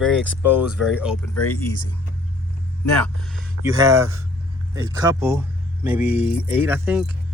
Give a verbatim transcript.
Very exposed, very open, very easy. Now, you have a couple, maybe eight, I think,